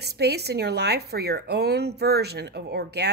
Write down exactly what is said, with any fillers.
space in your life for your own version of orgasm.